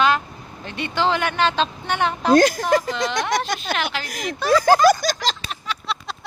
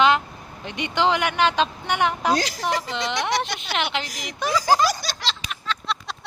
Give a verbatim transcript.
Eh, dito wala na, tap na lang, tap na. Social kami dito.